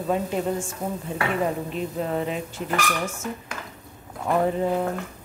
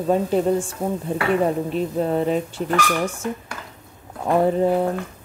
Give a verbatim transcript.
one table spoon भर के डालूँगी रेड चिली सॉस और